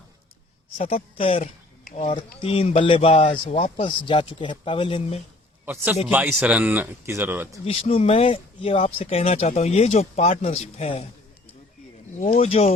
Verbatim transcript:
सतहत्तर और तीन बल्लेबाज वापस जा चुके हैं पैवेलियन में और सिर्फ बाईस रन की जरूरत। विष्णु, मैं ये आपसे कहना चाहता हूँ, ये जो पार्टनरशिप है, वो जो